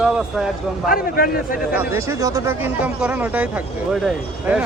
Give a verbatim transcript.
অবস্থা একদম দেশে যত টাকা ইনকাম করেন ওটাই থাকবে, ওইটাই